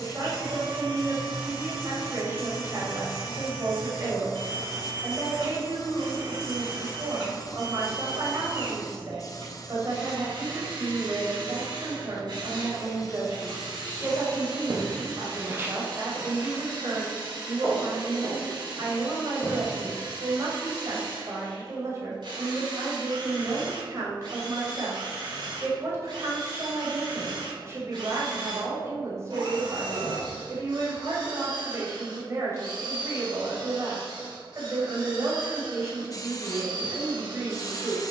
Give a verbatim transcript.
start because curiosity is afraid of chaos, so it goes with the rope. And then if you lose, it feels small. A month of anonymity instead. So the connection hits me with less concern and my own judgment. If I continue, keep telling myself that in due return, you will find me there. I know a mother like you will not be satisfied with a letter in which I've written one account of myself. If what counts is our distance, I should be glad to have all England so big, by the way. If you impart your observations of narrative as agreeable as your last, but then under no temptation to deviate in any degree from truth.